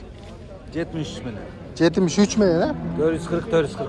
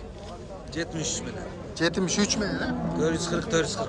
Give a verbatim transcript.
yetmiş milyon. yetmiş üç milyon ha? dört yüz qirq dört yüz qirq.